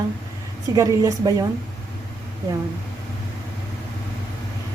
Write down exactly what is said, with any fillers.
Sigarilyas ba yun? Yan.